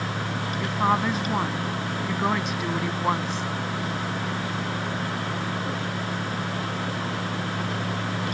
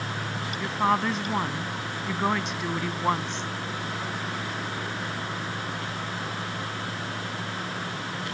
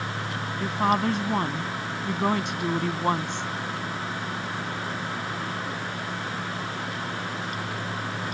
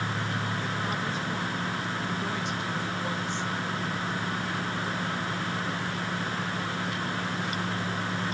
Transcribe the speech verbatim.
Your father's one. You're going to do what he wants.